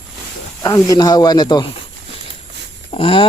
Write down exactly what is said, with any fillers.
ang ginhawa nito. Ah,